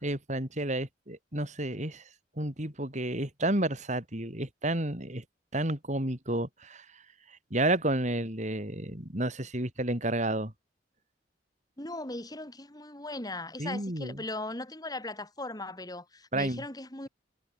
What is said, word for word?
Eh, Francella, es, eh, no sé, es un tipo que es tan versátil, es tan, es tan cómico. Y ahora con el, de- no sé si viste El Encargado. No, me dijeron que es muy buena. Esa decís que, Sí, pero no tengo la plataforma, pero me Prime. dijeron que es muy...